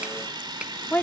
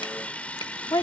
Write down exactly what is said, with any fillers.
What